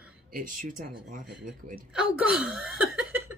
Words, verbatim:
It shoots out a lot of liquid. Oh, God.